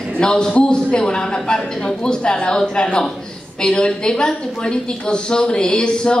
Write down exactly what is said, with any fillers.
Nos guste, bueno, a una parte nos gusta, a la otra no. Pero el debate político sobre eso